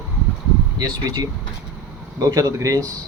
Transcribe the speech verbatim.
S पीची बघू शकतात grains